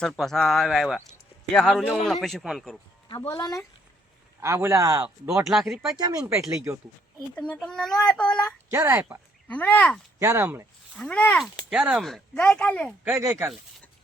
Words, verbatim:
સરપંચ આવ્યા એ હારું લે હમણાં પછી ફોન કરું. હા બોલો ને. આ બોલા દોઢ લાખ રૂપિયા કેમ એની પાસે લઈ ગયો તું? એ તમે તમને ન આપ્યા ઓલા? ક્યારે આપ્યા? હમણાં. ક્યારે હમણે? હમણાં. ક્યારે હમણે? ગઈ કાલે. કઈ ગઈ કાલે?